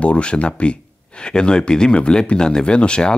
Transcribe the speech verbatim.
μπορούσε να πει. Ενώ επειδή με βλέπει να ανεβαίνω σε